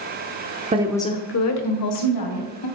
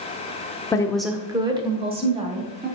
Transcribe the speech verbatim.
But it was a good and wholesome diet.